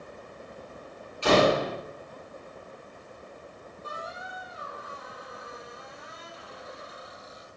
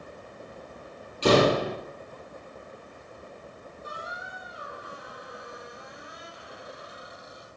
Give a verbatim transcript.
(no speech)